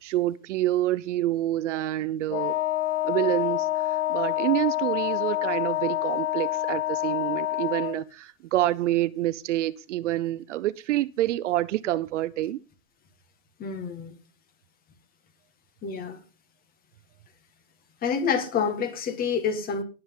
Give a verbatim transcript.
showed clear heroes and uh, villains, but Indian stories were kind of very complex at the same moment. Even uh, God made mistakes, even uh, which felt very oddly comforting. Hmm. Yeah. I think that complexity is some